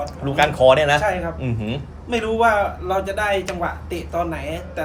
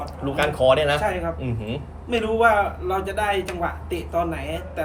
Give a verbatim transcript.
ดูการคอเนี่ยนะใช่ครับอือหือไม่รู้ว่าเราจะได้จังหวะเตะตอนไหนแต่